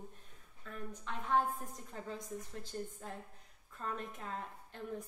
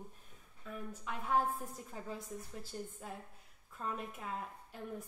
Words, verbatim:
And I've had cystic fibrosis, which is a chronic uh, illness